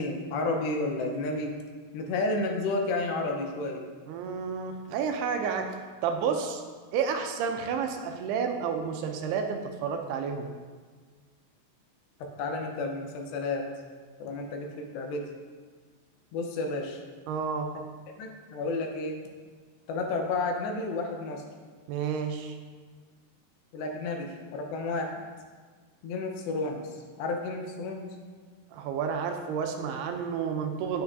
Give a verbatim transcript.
عربي ولا أجنبي؟ متهيألي إنك ذوقك يعني عربي شوية. مم، اي حاجه عادي. طب بص، ايه احسن خمس افلام او مسلسلات انت اتفرجت عليهم؟ طب تعالى نبدأ بالمسلسلات طالما أنت جيت لي في لعبتي. بص يا باشا، اه. هقول لك إيه، تلاتة أربعة أجنبي وواحد مصري. ماشي. الأجنبي رقم واحد جيم اوف ثرونز. عارف جيم اوف ثرونز؟ هو انا عارفه واسمع عنه من طوب